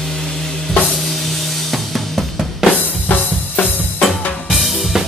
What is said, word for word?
(no speech)